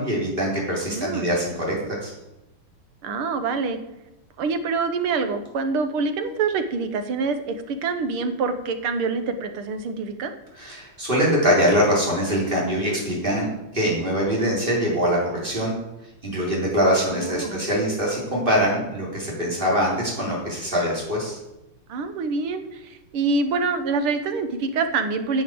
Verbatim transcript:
y evitan que persistan Mm. ideas incorrectas. Ah, vale. Oye, pero dime algo, cuando publican estas rectificaciones, ¿explican bien por qué cambió la interpretación científica? Suelen detallar las razones del cambio y explican que nueva evidencia llevó a la corrección. Incluyen declaraciones de Oh. especialistas y comparan lo que se pensaba antes con lo que se sabe después. Ah, muy bien. Y bueno, las revistas científicas también publican